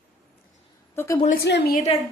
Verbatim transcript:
তোকে বলেছিলাম মেয়েটা